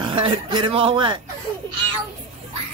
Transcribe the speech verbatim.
Get him all wet. Ouch.